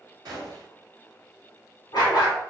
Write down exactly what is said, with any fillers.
(no speech)